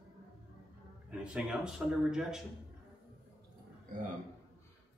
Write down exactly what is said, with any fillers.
Anything else under rejection? Um,